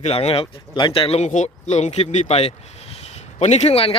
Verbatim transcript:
ทีหลังนะครับหลังจากลงลงคลิปนี้ไปวันนี้ครึ่งวันครับ